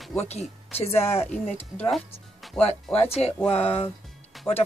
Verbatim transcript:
wakicheza in draft wa, waache wa